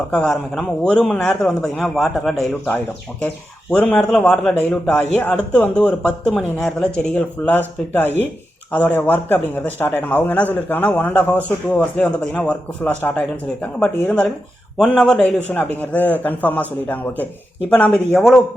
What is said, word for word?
Work ஆக ஆரம்பிக்கணும். ஒரு மணி நேரத்தில் வந்து பார்த்திங்கன்னா வாட்டரில் டைலூட் ஆகிடும். ஓகே, ஒரு மணி நேரத்தில் வாட்டரில் டைலூட் ஆகி அடுத்து வந்து ஒரு பத்து மணி நேரத்தில் செடிகள் ஃபுல்லாக ஸ்ப்ளிட் ஆகி அதோடைய ஒர்க் அப்படிங்கிறது ஸ்டார்ட் ஆகிடும். அவங்க என்ன சொல்லியிருக்காங்கன்னா one and half hours to two ஹவர்ஸ்லேயே வந்து பார்த்திங்கன்னா ஒர்க் ஃபுல்லாக ஸ்டார்ட் ஆகிடும்னு சொல்லியிருக்காங்க. பட் இருந்தாலுமே ஒன் ஹவர் டைலூஷன் அப்படிங்கிறது கன்ஃபார்மாக சொல்லிட்டாங்க. ஓகே, இப்போ நம்ம இது எவ்வளோ